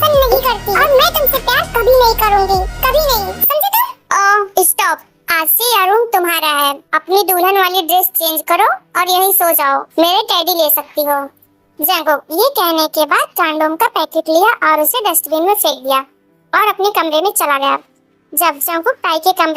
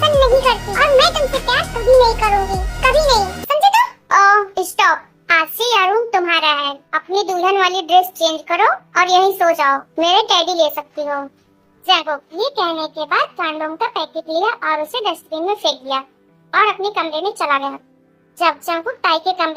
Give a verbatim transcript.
पसंद नहीं करती और मैं तुमसे प्यार कभी नहीं करूंगी, कभी नहीं, समझे तुम? ओह स्टॉप, आज से यह रूम तुम्हारा है। अपनी दुल्हन वाली ड्रेस चेंज करो और यहीं सो जाओ, मेरे टेडी ले सकती हो। जैकब ये कहने के बाद कंडोम का पैकेट लिया और उसे डस्टबिन में फेंक दिया और अपने कमरे में चला गया। जब जैकब पाई के कमरे